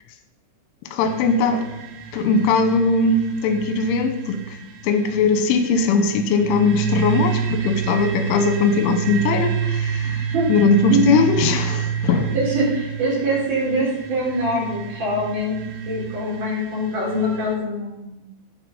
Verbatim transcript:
Claro que tenho que estar um bocado, tenho que ir vendo, porque tenho que ver o sítio, se é um sítio em que há muitos terremotos, porque eu gostava que a casa continuasse inteira durante uns tempos. Eu esqueci desse teu modo, realmente convém comprar uma casa